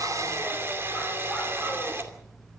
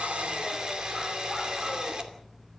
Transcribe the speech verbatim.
(no speech)